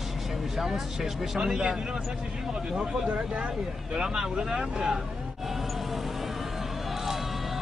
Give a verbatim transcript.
شیشه میشم و چشمشمون در یه دونه مثلا چجوری موقع بیاد دارم در میاد دارم مامورا در میاد